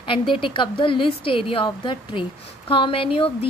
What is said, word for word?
and they take up the least area of the tree. How many of these